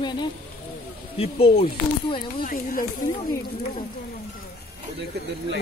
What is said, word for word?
Tipo.